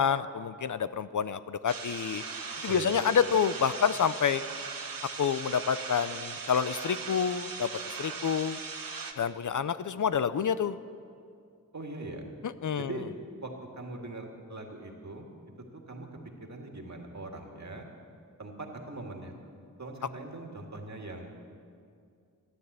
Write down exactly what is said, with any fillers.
atau mungkin ada perempuan yang aku dekati, itu biasanya ada tuh bahkan sampai aku mendapatkan calon istriku, dapat istriku, dan punya anak itu semua ada lagunya tuh. Oh iya ya? Jadi Mhm. waktu kamu dengar lagu itu, itu tuh kamu kepikirannya gimana? Orangnya, tempat, atau momennya? Tolong Ak ceritain dong contohnya yang